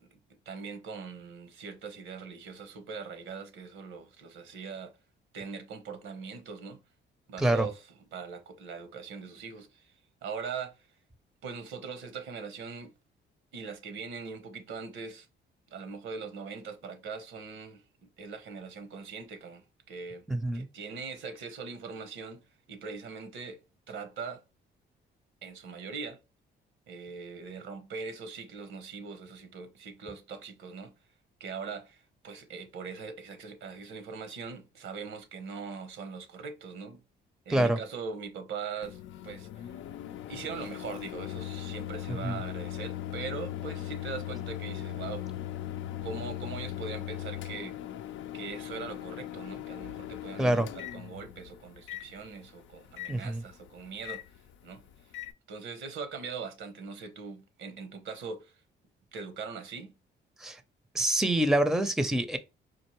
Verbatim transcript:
también con ciertas ideas religiosas súper arraigadas que eso los, los hacía tener comportamientos, ¿no? Claro, Basados para la, co- la educación de sus hijos. Ahora, pues nosotros, esta generación y las que vienen y un poquito antes, a lo mejor de los noventas para acá, son, es la generación consciente, cabrón, que, que ujú, tiene ese acceso a la información y precisamente trata, en su mayoría, eh, de romper esos ciclos nocivos, esos ciclos tóxicos, ¿no? Que ahora, pues eh, por ese acceso a la información, sabemos que no son los correctos, ¿no? En mi claro, caso, mi papá, pues, hicieron lo mejor, digo, eso siempre se va a ujú, agradecer, pero pues sí te das cuenta que dices, wow, ¿cómo, cómo ellos podrían pensar que, que eso era lo correcto, ¿no? Que a lo mejor te pueden claro, educar con golpes o con restricciones o con ujú. amenazas o con miedo, ¿no? Entonces eso ha cambiado bastante. No sé, tú, en, en tu caso, ¿te educaron así? Sí, la verdad es que sí.